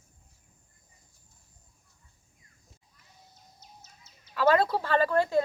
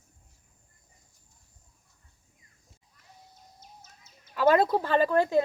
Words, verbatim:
আবারও খুব ভালো করে তেল